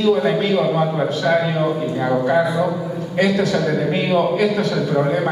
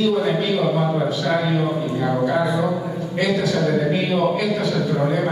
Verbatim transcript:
enemigo, no a tu adversario, y me hago caso. Este es el enemigo, este es el problema.